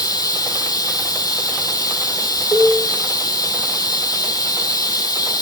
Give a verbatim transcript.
(no speech)